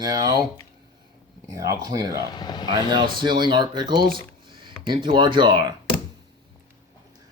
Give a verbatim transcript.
Now, yeah, I'll clean it up. I'm now sealing our pickles into our jar.